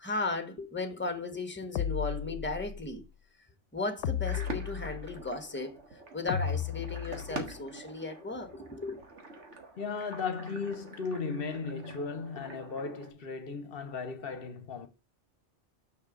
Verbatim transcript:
hard when conversations involve me directly. What's the best way to handle gossip without isolating yourself socially at work? Yeah, the key is to remain natural and avoid spreading unverified information.